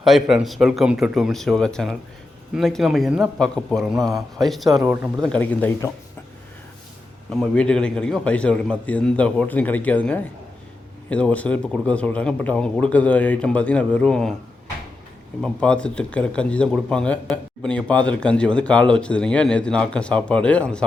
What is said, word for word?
Hi friends, welcome to two minutes yoga channel. இன்றைக்கி நம்ம என்ன பார்க்க போகிறோம்னா, ஃபைவ் ஸ்டார் ஹோட்டல் மட்டும் தான் கிடைக்கும் இந்த ஐட்டம். நம்ம வீடுகளையும் கிடைக்கும், ஃபைவ் ஸ்டார் ஹோட்டல் மற்ற எந்த ஹோட்டலையும் கிடைக்காதுங்க. ஏதோ ஒரு சிலர் இப்போ கொடுக்கறத சொல்கிறாங்க, பட் அவங்க கொடுக்குற ஐட்டம் பார்த்திங்கன்னா வெறும் இப்போ பார்த்துட்டு இருக்கிற கஞ்சி தான் கொடுப்பாங்க. இப்போ நீங்கள் பார்த்துட்டு கஞ்சி வந்து காலைல வச்சது இல்லைங்க, நேற்று நாக்க சாப்பாடு. அந்த